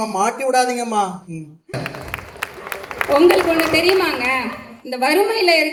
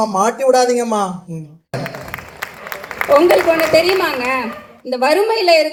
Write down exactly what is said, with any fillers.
மாட்டி விடாதீங்கம்மா. உங்களுக்கு ஒண்ணு தெரியுமாங்க, இந்த வறுமையில